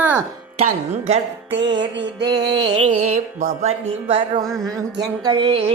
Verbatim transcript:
தங்கத்தேரிலே பவனி வரும் எங்கள்